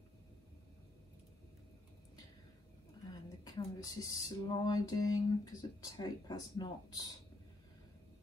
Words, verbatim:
And the canvas is sliding because the tape has not